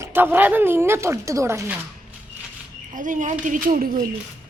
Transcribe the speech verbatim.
നിന്നെ തൊട്ട് തുടങ്ങിയ അത് ഞാൻ തിരിച്ചു കൊടുക്കുമല്ലോ.